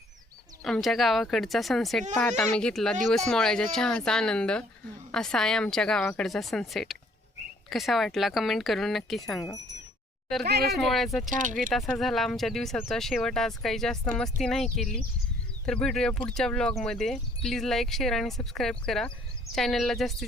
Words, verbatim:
आमच्या गावाकडचा सनसेट पाहता मी घेतला दिवस मोळ्याच्या चहाचा आनंद. असा आहे आमच्या गावाकडचा सनसेट. कसा वाटला कमेंट करून नक्की सांगा. तर दिवस मोळ्याचा चहा घेत असा झाला आमच्या दिवसाचा शेवट. आज काही जास्त मस्ती नाही केली. तर भेटूया पुढच्या व्लॉगमध्ये. प्लीज लाईक शेअर आणि सबस्क्राईब करा. चॅनलला जास्तीत